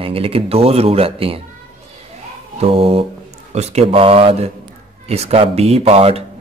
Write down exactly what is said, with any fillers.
आएंगे, लेकिन दो ज़रूर आती हैं। तो उसके बाद इसका बी पार्ट